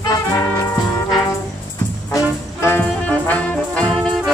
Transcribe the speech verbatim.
(no speech)